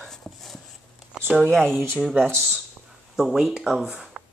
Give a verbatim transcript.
So yeah, YouTube, that's the weight of